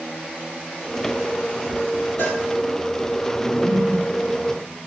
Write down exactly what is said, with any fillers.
(no speech)